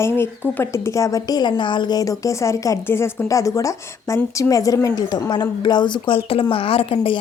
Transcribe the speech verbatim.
time ఎక్కువ పట్టిద్ది కాబట్టి ఇలా నాలుగైదు ఒకేసారి కట్ చేసేసుకుంటే అది కూడా మంచి మెజర్మెంట్లతో మనం బ్లౌజ్ కొలతలు మారకుండా